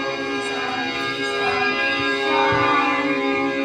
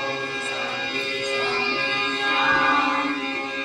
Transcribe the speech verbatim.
(no speech)